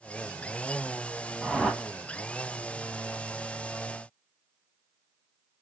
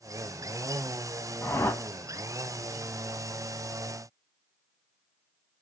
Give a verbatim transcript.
(no speech)